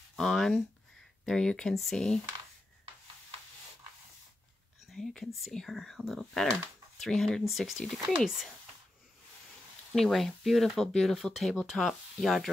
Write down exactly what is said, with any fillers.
on. There you can see. There you can see her a little better. three hundred sixty degrees. Anyway, beautiful, beautiful tabletop Lladró.